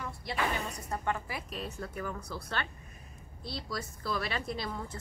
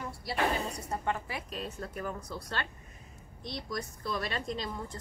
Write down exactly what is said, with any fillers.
Ya tenemos esta parte que es lo que vamos a usar. Y pues como verán tiene muchas